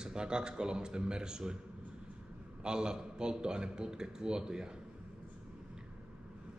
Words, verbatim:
sata kaksikymmentäkolme Mersuin alla polttoaineputket vuoti ja